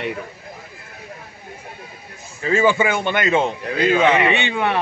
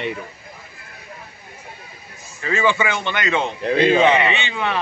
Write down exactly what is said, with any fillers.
¡Que viva Alfredo Maneiro! ¡Que viva! ¡Que viva!